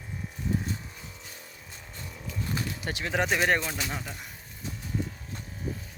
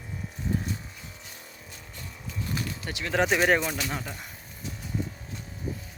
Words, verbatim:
చచ్చిపోయిన తర్వాత వేరేగా ఉంటుంది అన్నమాట.